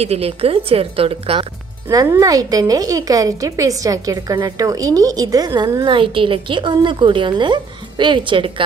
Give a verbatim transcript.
ഇതിലേക്ക് ചേർത്ത് കൊടുക്കാം. നന്നായിട്ട് തന്നെ ഈ ക്യാരറ്റ് പേസ്റ്റ് ആക്കി എടുക്കണം കേട്ടോ. ഇനി ഇത് നന്നായിട്ട് ഇളക്കി ഒന്നുകൂടി ഒന്ന് വേവിച്ചെടുക്കാം.